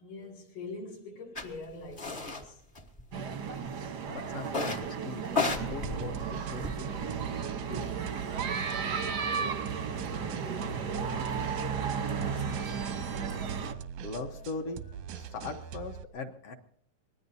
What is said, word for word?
Yes, feelings become clear like this. But sometimes feelings don't work the same way. Love story start first and end